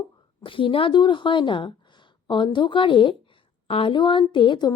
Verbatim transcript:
ঘৃণা দূর হয় না। অন্ধকারে আলো আনতে তোমার